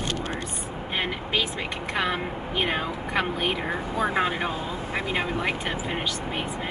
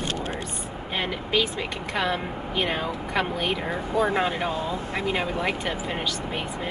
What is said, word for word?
floors. And basement can come, you know, come later, or not at all. I mean, I would like to finish the basement.